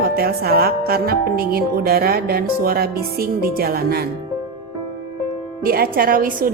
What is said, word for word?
Hotel Salak karena pendingin udara dan suara bising di jalanan. Di acara wisuda